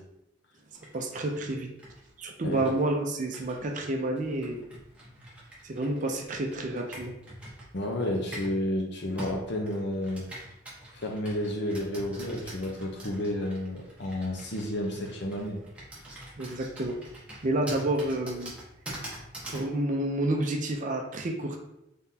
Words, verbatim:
Ça passe très très vite. Surtout bah, moi, là, c'est c'est ma quatrième année et c'est vraiment passé très très rapidement. Ah ouais, tu, tu vas à peine euh, fermer les yeux et les réouvrir, tu vas te retrouver euh, en sixième, septième année. Exactement. Mais là, d'abord, euh, mon, mon objectif à très court